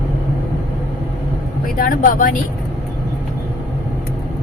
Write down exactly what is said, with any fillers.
അപ്പൊ ഇതാണ് ഭവാനി.